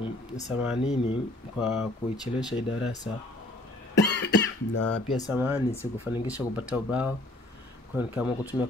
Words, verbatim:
samahani kwa kuichelewesha darasa na pia samahani sikufanikisha kupata ubao, kwa nikaamua kutumia